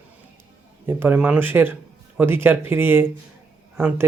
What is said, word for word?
এরপরে মানুষের অধিকার ফিরিয়ে আনতে